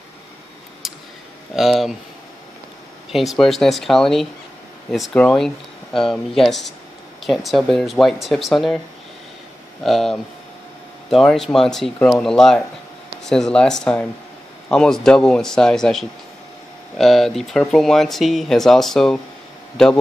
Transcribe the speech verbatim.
Um, Pink's bird's nest colony is growing. Um, you guys can't tell, but there's white tips on there. Um, the orange Monty grown a lot since the last time, almost double in size actually. Uh, the purple Monty has also doubled.